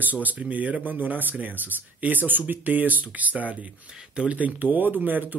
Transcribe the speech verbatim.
pessoas primeiro abandonam as crenças. Esse é o subtexto que está ali. Então ele tem todo o mérito